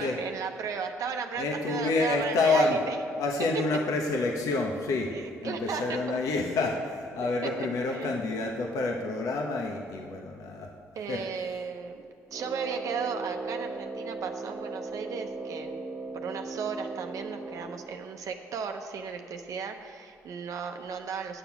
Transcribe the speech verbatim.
En la prueba, estaba en la prueba. Estuve, estaban haciendo una preselección, sí. Empezaron ahí a, a ver los primeros candidatos para el programa y, y bueno, nada. Eh, yo me había quedado acá en Argentina, pasó en Buenos Aires, que por unas horas también nos quedamos en un sector sin electricidad, no, no andaban los